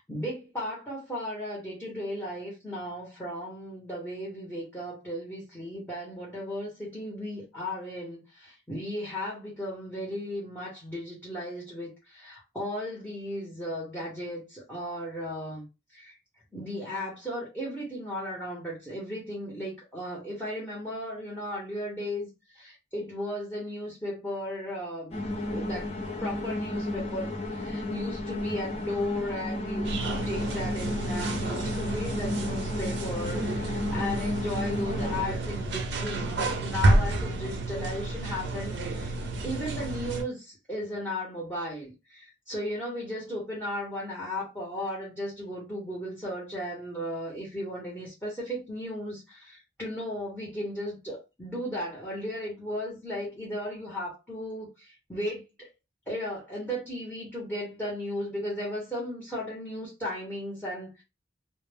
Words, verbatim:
big part of our uh, day-to-day life now, from the way we wake up till we sleep, and whatever city we are in, we have become very much digitalized with all these uh, gadgets or uh, the apps or everything all around us. Everything, like uh, if I remember, you know, earlier days, it was the newspaper, uh, that proper newspaper used to be at door, and we used to take that in and we used to read the newspaper and enjoy those ads in between. But now, as the digitalization happened, even the news is in our mobile. So, you know, we just open our one app or just go to Google search, and uh, if we want any specific news to know, we can just do that. Earlier it was like either you have to wait uh, in the TV to get the news, because there were some certain news timings, and